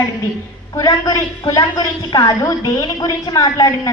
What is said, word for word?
కులం గురి కులం గురించి కాదు దేని గురించి మాట్లాడింది